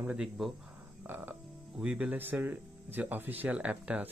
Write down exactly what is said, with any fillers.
আমরা দেখব উইবেলেসের যে অফিসিয়াল অ্যাপটা আছে